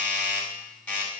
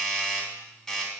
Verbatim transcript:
(no speech)